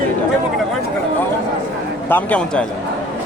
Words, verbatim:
দাম কেমন চাইলেন?